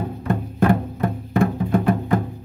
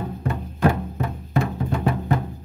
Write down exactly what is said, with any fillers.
(no speech)